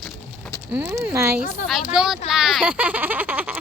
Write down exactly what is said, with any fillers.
Mm, nice. I don't like.